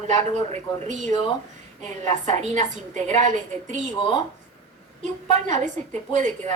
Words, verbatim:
un largo recorrido en las harinas integrales de trigo, y un pan a veces te puede quedar